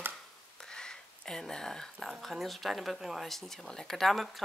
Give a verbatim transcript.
En uh, nou, ik ga Niels op tijd naar bed brengen, maar hij is niet helemaal lekker. Daarom heb ik